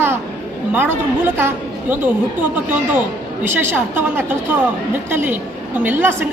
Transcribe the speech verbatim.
ಮಾಡೋದ್ರ ಮೂಲಕ ಈ ಒಂದು ಹುಟ್ಟುಹಬ್ಬಕ್ಕೆ ಒಂದು ವಿಶೇಷ ಅರ್ಥವನ್ನು ಕಲಿಸೋ ನಿಟ್ಟಿನಲ್ಲಿ ನಮ್ಮೆಲ್ಲ ಸಂಘ